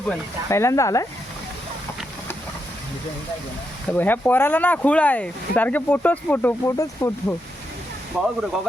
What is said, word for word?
पहिल्यांदा आलाय ह्या पोराला ना खूळ आहे सारखे फोटोच फोटो फोटोच फोटो.